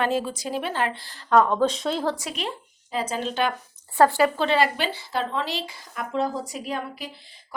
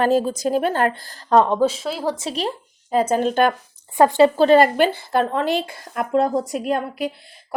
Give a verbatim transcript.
বানিয়ে গুছিয়ে নেবেন। আর অবশ্যই হচ্ছে গিয়ে চ্যানেলটা সাবস্ক্রাইব করে রাখবেন, কারণ অনেক আপুরা হচ্ছে গিয়ে আমাকে